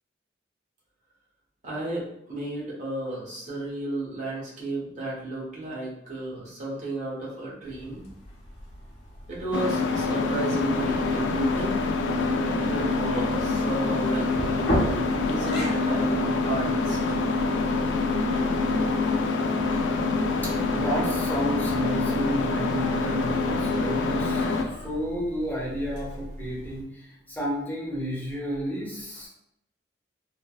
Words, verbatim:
I made a surreal landscape that looked like uh, something out of a dream. It was surprisingly intuitive. It was uh, like visiting an artist. That sounds amazing. I love so the idea of creating something visually